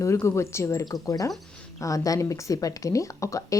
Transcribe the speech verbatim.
నురుగు వచ్చే వరకు కూడా దాన్ని మిక్సీ పట్టుకుని ఒక